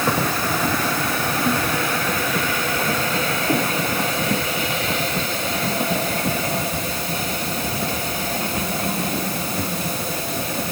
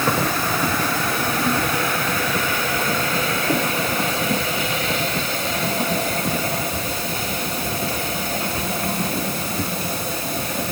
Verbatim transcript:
(no speech)